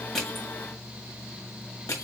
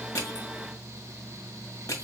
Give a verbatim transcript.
(no speech)